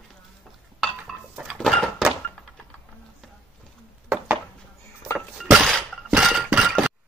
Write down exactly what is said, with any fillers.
(no speech)